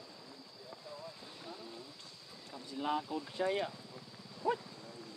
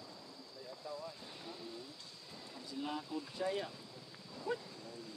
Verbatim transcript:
cầm chỉ la cột chay ạ.